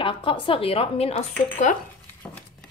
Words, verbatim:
ملعقة صغيرة من السكر.